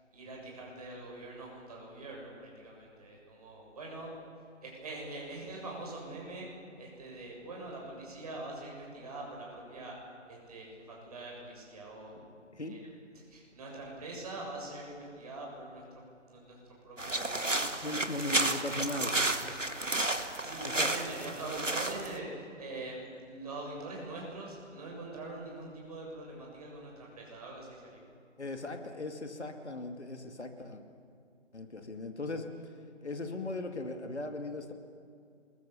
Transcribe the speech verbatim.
ir a quejarte del gobierno junto al gobierno, prácticamente. Es como, bueno, es, es, es el famoso meme este de, bueno, la policía va a ser investigada por la propia este, jefatura de policía, o ¿sí? eh, nuestra empresa va a ser investigada por nuestro, nuestro propio... Eh, los auditores nuestros no encontraron ningún tipo de problemática con nuestra empresa, algo así sería. Exacto, es exactamente, es exactamente así. Entonces, ese es un modelo que había venido esta